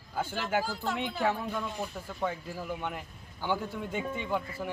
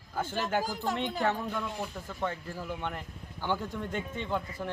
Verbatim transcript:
আসলে দেখো তুমি কেমন যেন করতেছো কয়েকদিন হলো, মানে আমাকে তুমি দেখতেই পারতেছো না।